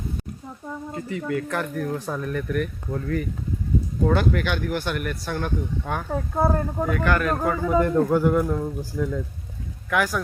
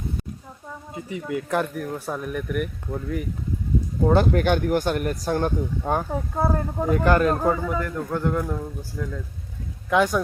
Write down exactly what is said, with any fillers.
किती बेकार दिवस आलेले आहेत रे बोलवी, कोडक बेकार दिवस आलेले आहेत. सांग ना तू. हा एका रेनकोट मध्ये दोघं दोघं बसलेले आहेत. काय सांग